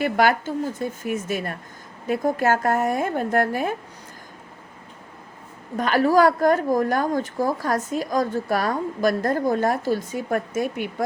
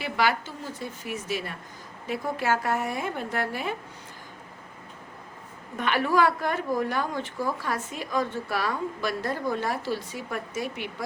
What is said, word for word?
के बाद तुम मुझे फीस देना। देखो क्या कहा है बंदर ने। भालू आकर बोला मुझको खांसी और जुकाम। बंदर बोला तुलसी पत्ते पीपल